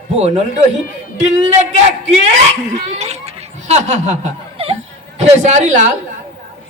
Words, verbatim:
बोनल रही दिल के के खेसारी लाल